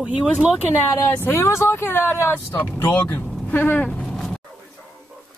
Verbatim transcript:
He was looking at us. He was looking at us. Stop dogging.